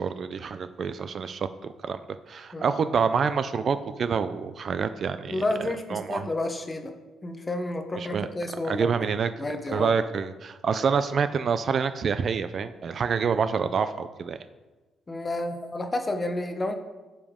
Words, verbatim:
برضه دي حاجة كويسة عشان الشط والكلام ده. مم. آخد معايا مشروبات وكده وحاجات يعني لا دي مش نوع مستاهلة معين. بقى الشيلة. انت فاهم لما تروح مش هناك م... هتلاقي أجيبها من صور هناك عادي في اه. رأيك؟ أصل أنا سمعت إن أسعار هناك سياحية، فاهم يعني الحاجة أجيبها بعشر أضعاف أو كده يعني. ما- على حسب يعني لو